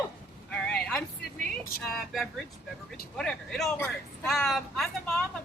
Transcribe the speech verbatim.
All right, I'm Sydney. Uh, beverage, beverage, whatever. It all works. Um, I'm the mom of